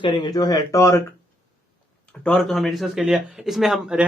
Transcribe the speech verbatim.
करेंगे जो है टॉर्क टॉर्क तो हमने डिस्कस कर लिया। इसमें हम